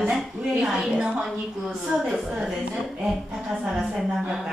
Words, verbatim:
ね、上の方に行く。そうですそうです。え、高さがせんなんびゃく